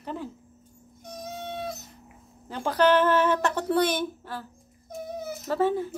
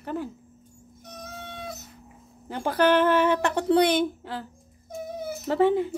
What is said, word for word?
Come on. Napakatakot mo eh. Oh. Baba na.